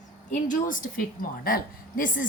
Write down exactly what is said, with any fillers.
induced fit model. This is